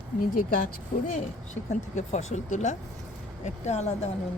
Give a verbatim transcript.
নিজে কাজ করে সেখান থেকে ফসল তোলা একটা আলাদা আনন্দ।